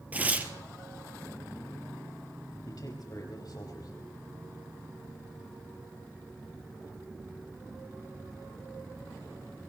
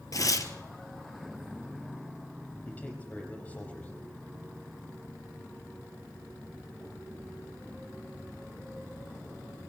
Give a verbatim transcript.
He takes very little soldiers.